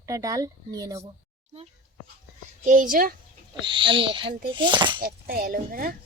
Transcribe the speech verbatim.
একটা ডাল নিয়ে নেব। এই যে আমি এখান থেকে একটা অ্যালোভেরা